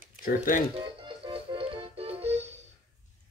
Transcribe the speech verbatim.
Sure thing.